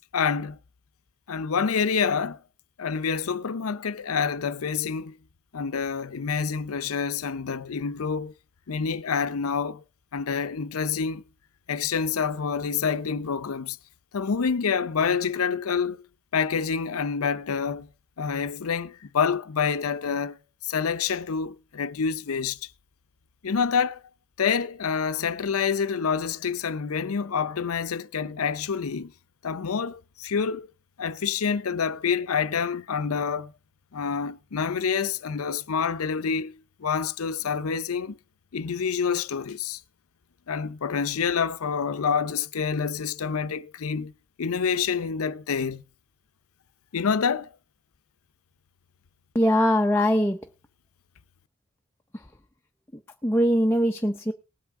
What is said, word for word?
and and one area and where supermarket are the facing and uh, imaging pressures and that improve many are now under interesting extents of uh, recycling programs the moving uh, biological packaging and but uh, uh, offering bulk by that uh, selection to reduce waste you know that their uh, centralized logistics and venue optimized can actually the more fuel efficient the per item and the uh, numerous and the small delivery wants to servicing individual stories and potential of uh, large scale systematic green innovation in that there. You know that? Yeah, right. Green innovations.